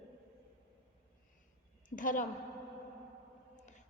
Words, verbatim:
धर्म